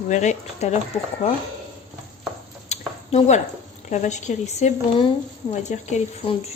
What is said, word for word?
Vous verrez tout à l'heure pourquoi. Donc voilà, la vache qui rit c'est bon, on va dire qu'elle est fondue.